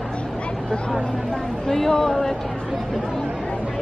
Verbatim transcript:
Ну йо, але